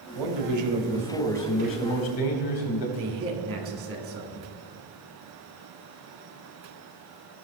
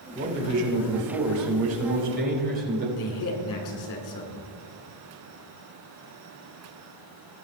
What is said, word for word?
One division of the force in which the most dangerous and difficult... They hit Nexus at something.